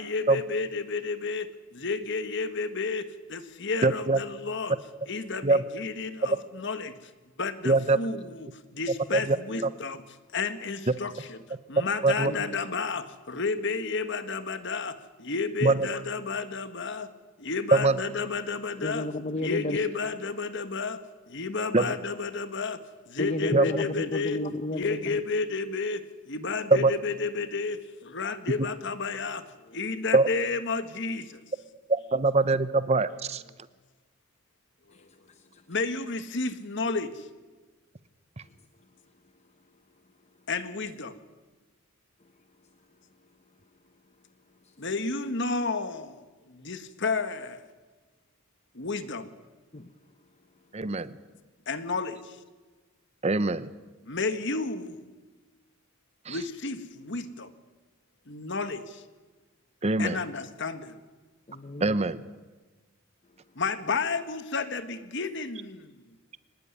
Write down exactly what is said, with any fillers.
The fear of the Lord is the beginning of knowledge, but the fool disperses wisdom and instruction. Magadadaba, rebeyebadabada, yebedadabadaba, yebadadabadabada, yegebadabadaba, yibabadabadaba, zedebedebede, yegebedebe, yibandebedebede, randebakabaya. In the name of Jesus. May you receive knowledge and wisdom. May you not despair wisdom. Amen. And knowledge. Amen. May you receive wisdom, knowledge, Amen. And understanding. Amen. My Bible said the beginning